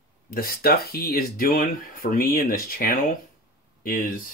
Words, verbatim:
the stuff he is doing for me in this channel is